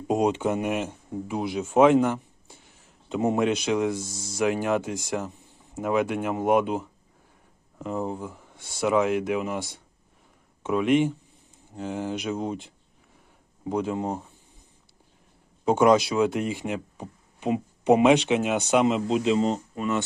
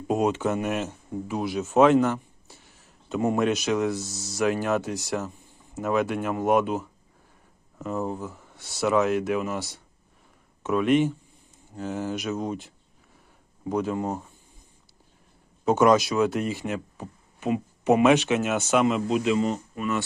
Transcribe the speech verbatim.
Погодка не дуже файна, тому ми вирішили зайнятися наведенням ладу в сараї, де у нас кролі е, живуть. Будемо покращувати їхнє помешкання, а саме будемо у нас